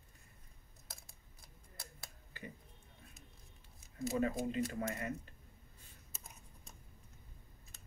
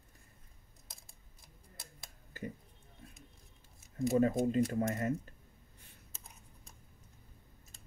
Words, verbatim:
Okay, I'm going to hold into my hand.